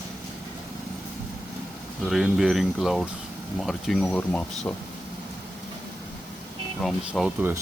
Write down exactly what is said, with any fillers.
rain-bearing clouds marching over Mapsa from southwest.